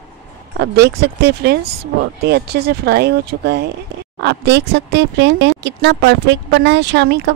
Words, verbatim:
आप देख सकते हैं फ्रेंड्स बहुत ही अच्छे से फ्राई हो चुका है। आप देख सकते हैं फ्रेंड्स कितना परफेक्ट बना है शामी कबाब।